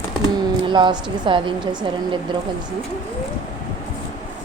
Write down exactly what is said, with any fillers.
లాస్ట్కి సాధించేశారండి ఇద్దరు కలిసి.